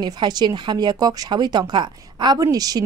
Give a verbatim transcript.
ni phaichen hamya kok shawi tongkha aboni